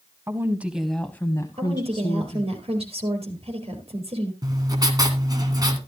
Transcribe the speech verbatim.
I wanted to get out from that I crunch wanted to of get out swords from and that crunch of swords and petticoats and sit in